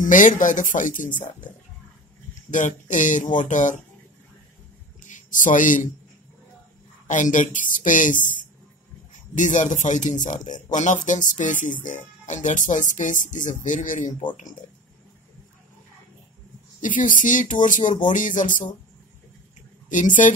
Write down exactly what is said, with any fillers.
made by the five things are there. That air, water, soil, and that space. These are the five things are there. One of them, space, is there, and that's why space is a very very important there. If you see towards your body is also inside